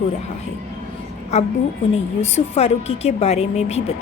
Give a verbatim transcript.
हो रहा है। अब्बू उन्हें यूसुफ फारूकी के बारे में भी बताते